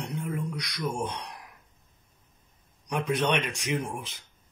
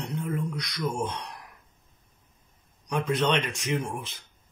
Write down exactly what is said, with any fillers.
I'm no longer sure. I presided funerals.